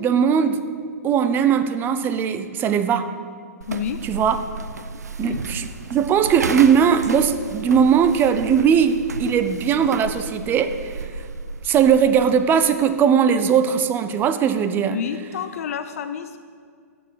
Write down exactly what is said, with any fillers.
le monde où on est maintenant, c'est les, c'est les va. Oui. Tu vois? Mais je pense que l'humain, du moment que lui, il est bien dans la société, ça ne le regarde pas ce que, comment les autres sont. Tu vois ce que je veux dire? Oui, tant que leur famille